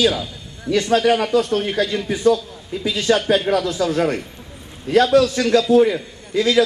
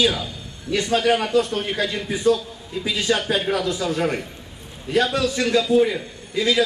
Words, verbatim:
мира, несмотря на то, что у них один песок и пятьдесят пять градусов жары. Я был в Сингапуре и видел